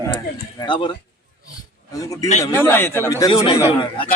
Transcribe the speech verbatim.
का बरं? अजून ड्यू नाही.